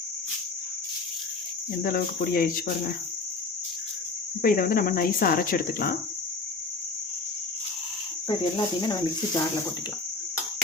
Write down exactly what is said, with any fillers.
எந்த அளவுக்கு பொடி ஆயிடுச்சு பாருங்கள். இப்போ இதை வந்து நம்ம நைஸாக அரைச்சி எடுத்துக்கலாம். இப்போ இது எல்லாத்தையுமே நம்ம மிக்ஸி ஜாரில் போட்டுக்கலாம்.